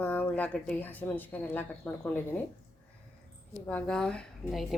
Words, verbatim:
ಉಳ್ಳಾಗಡ್ಡಿ ಹಸಿಮೆಣಸಿನಕಾಯಿ ಎಲ್ಲ ಕಟ್ ಮಾಡ್ಕೊಂಡಿದ್ದೀನಿ. ಇವಾಗ ಒಂದು ಐದು